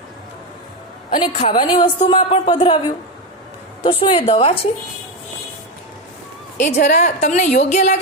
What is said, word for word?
અને ખાવાની વસ્તુમાં પણ પધરાવ્યું, તો શું એ દવા છે? એ જરા તમને યોગ્ય લાગે